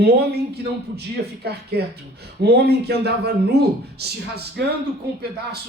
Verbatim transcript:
Um homem que não podia ficar quieto, um homem que andava nu, se rasgando com pedaços